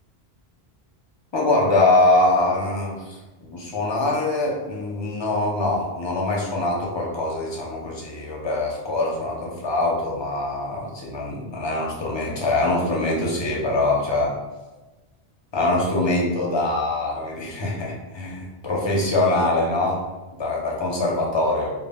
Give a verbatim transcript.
Ma guarda, mhmm, suonare, mhmm, no, no, non ho mai suonato qualcosa, diciamo così. Vabbè, a scuola ho suonato il flauto, ma sì, non, non è uno strumento, cioè è uno strumento sì, però cioè, è uno strumento da, come dire, professionale, no? Da, da conservatorio.